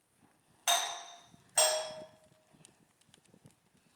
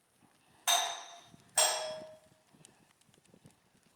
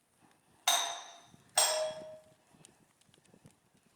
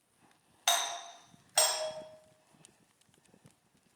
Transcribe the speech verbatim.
(no speech)